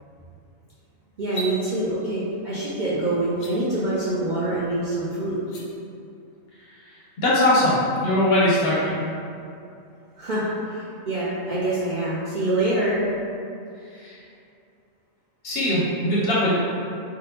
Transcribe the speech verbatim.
Yeah, me too. Okay, I should get going. I need to buy some water and maybe some food. That's awesome. You're already starving. Yeah, I guess I am. See you later. See you. Good luck with it.